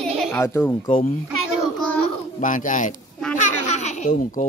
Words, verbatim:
เอาตู้มกุ้มตู้มกุ้มบางใจตู้มกุ้ม